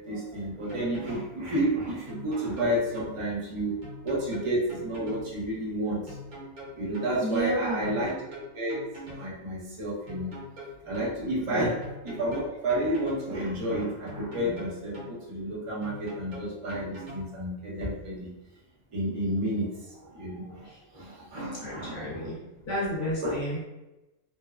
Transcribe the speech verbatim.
this thing. But then if you if you if you go to buy it sometimes, you what you get is not what you really want. You know, that's why I, I like to prepare it my, myself, you know. I like to if I if I want if I really want to enjoy it, I prepare it myself, go to the local market and just buy these things and get them ready in, in minutes, you know. Actually, that's the best thing.